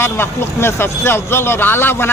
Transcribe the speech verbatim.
और मखलूक में सबसे अफजल और आला बना